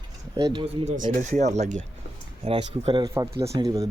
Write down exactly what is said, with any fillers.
এটা সিয়ার লাগে রাইস কুকারের পার্ট প্লেস নেই